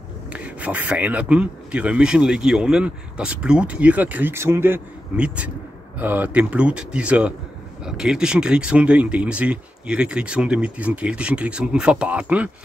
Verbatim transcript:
verfeinerten die römischen Legionen das Blut ihrer Kriegshunde mit äh, dem Blut dieser äh, keltischen Kriegshunde, indem sie ihre Kriegshunde mit diesen keltischen Kriegshunden verbaten.